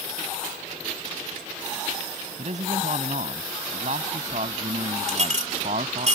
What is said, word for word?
But as he went on and on, at last he saw a glimmering of light far, far